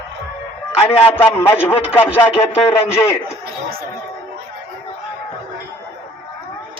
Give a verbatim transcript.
आणि आता मजबूत कब्जा घेतोय रणजित.